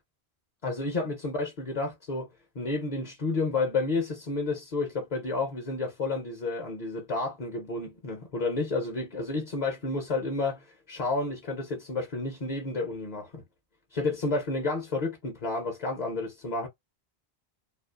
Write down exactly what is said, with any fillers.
Also ich habe mir zum Beispiel gedacht, so neben dem Studium, weil bei mir ist es zumindest so, ich glaube bei dir auch, wir sind ja voll an diese, an diese Daten gebunden, ne? Oder nicht? Also, wir, also ich zum Beispiel muss halt immer schauen, ich könnte das jetzt zum Beispiel nicht neben der Uni machen. Ich hätte jetzt zum Beispiel einen ganz verrückten Plan, was ganz anderes zu machen.